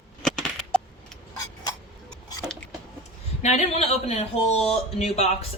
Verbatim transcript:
Now, I didn't want to open a whole new box